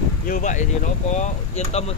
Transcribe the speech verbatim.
Như vậy thì nó có yên tâm hơn.